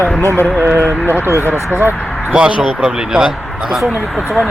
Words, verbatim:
Номер не готовий зараз сказати. Вашого управління, так? Да? Ага. Стосовно відпрацювання